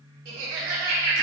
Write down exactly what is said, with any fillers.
(no speech)